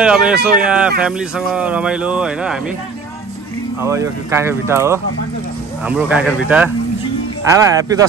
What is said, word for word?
अब यसो यहाँ फ्यामिलीसँग रमाइलो हैन हामी अब यो काँक्रेभिटा हो हाम्रो काँक्रेभिटा आमा ह्याप्पी